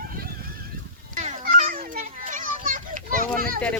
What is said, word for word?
પવન અત્યારે